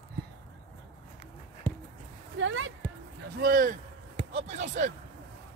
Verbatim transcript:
Bien joué. Hop, et j'enchaîne.